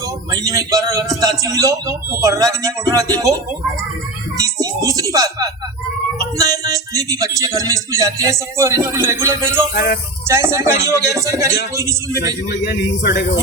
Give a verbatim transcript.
महीने में एक बार पिस्ताची मिलो वो पढ़ रहा कि नहीं पढ़ रहा देखो। दूसरी बात, अपना जितने भी बच्चे घर में स्कूल जाते हैं सबको स्कूल रेगुलर भेजो, चाहे सरकारी हो गैर सरकारी कोई भी स्कूल में भेजो।